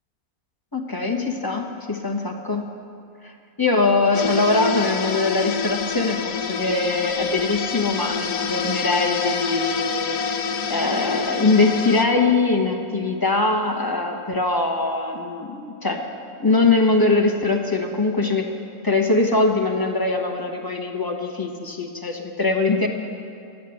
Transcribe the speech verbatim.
Ok, ci sta, ci sta un sacco. Io ci ho lavorato nel mondo della ristorazione, penso che è bellissimo, ma non ci tornerei. Eh, investirei in attività, eh, però, mh, cioè, non nel mondo della ristorazione, o comunque ci metterei solo i soldi, ma non andrei a lavorare poi nei luoghi fisici, cioè ci metterei volentieri.